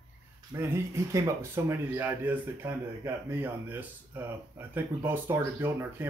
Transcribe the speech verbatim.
Man, he, he came up with so many of the ideas that kind of got me on this. Uh, I think we both started building our camp